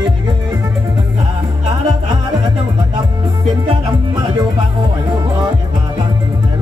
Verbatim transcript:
(no speech)